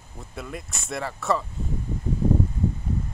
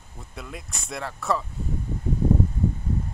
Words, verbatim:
with the licks that I caught.